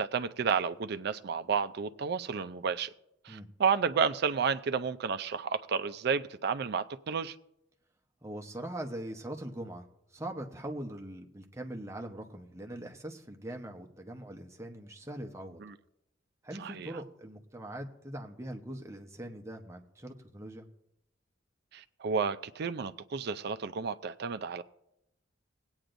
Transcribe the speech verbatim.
تعتمد كده على وجود الناس مع بعض والتواصل المباشر. إمم. لو عندك بقى مثال معين كده ممكن أشرح أكتر إزاي بتتعامل مع التكنولوجيا. هو الصراحة زي صلاة الجمعة، صعب تحوّل ال بالكامل لعالم رقمي، لأن الإحساس في الجامع والتجمُّع الإنساني مش سهل يتعوّض. إمم. هل في صحيح. طُرق المجتمعات تدعم بيها الجزء الإنساني ده مع انتشار التكنولوجيا؟ هو كتير من الطقوس زي صلاة الجمعة بتعتمد على